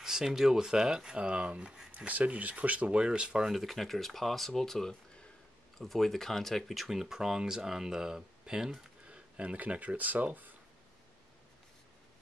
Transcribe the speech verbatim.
Same deal with that. Um, like I said, you just push the wire as far into the connector as possible to avoid the contact between the prongs on the pin and the connector itself.